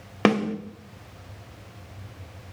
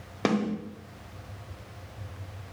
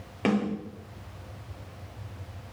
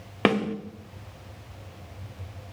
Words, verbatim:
(no speech)